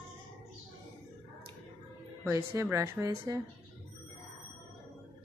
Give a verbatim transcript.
হয়েছে, ব্রাশ হয়েছে।